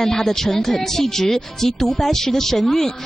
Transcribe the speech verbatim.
但他的诚恳气质及独白时的神韵，